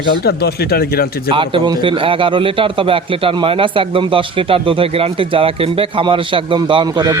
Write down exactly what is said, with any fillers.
এগারো লিটার দশ লিটারের গ্যারান্টি, আট এবং তিন এগারো লিটার, তবে এক লিটার মাইনাস, একদম দশ লিটার দুধের গ্যারান্টি। যারা কিনবে খামার এসে একদম দহন করে